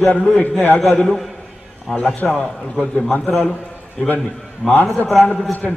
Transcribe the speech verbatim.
యజ్ఞ యాగాదులు లక్ష కొద్ది మంత్రాలు ఇవన్నీ మానస ప్రాణ ప్రతిష్ఠ